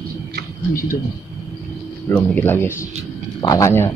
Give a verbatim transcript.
Di situ nih. Belum dikit lagi, guys. Palanya